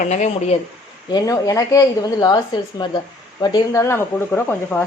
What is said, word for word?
பண்ணவே முடியாது. என்ன எனக்கே இது வந்து லாஸ் சேல்ஸ் மாதிரி தான். பட் இருந்தாலும் நம்ம கொடுக்குறோம். கொஞ்சம் ஃபாஸ்ட்